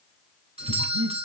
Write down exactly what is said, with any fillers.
(no speech)